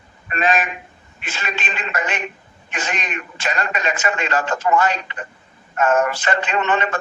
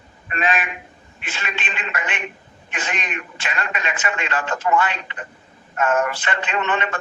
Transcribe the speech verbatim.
मैं पिछले तीन दिन पहले किसी चैनल पे लेक्चर दे रहा था, तो वहाँ एक आ, सर थे, उन्होंने